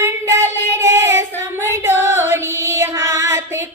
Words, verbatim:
मंडल रे समडोली हाथ